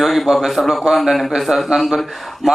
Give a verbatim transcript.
யோகிப்பா பேசுகிறாப்புல, குழந்தை பேசுகிறார், நண்பர்